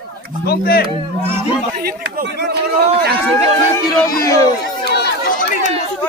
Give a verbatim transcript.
Không thể.